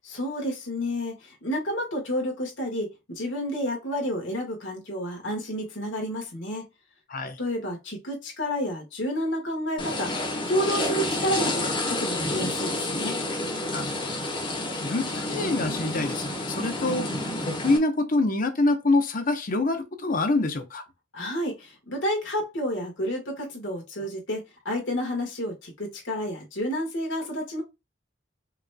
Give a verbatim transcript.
そうですね。仲間と協力したり、自分で役割を選ぶ環境は安心につながりますね。はい。例えば、聞く力や柔軟な考え方、協働する力などが特になりやすいですね。なるほど。グループ作りが知りたいです。それと、得意な子と苦手な子の差が広がることはあるんでしょうか？はい。舞台発表やグループ活動を通じて、相手の話を聞く力や柔軟性が育ちます。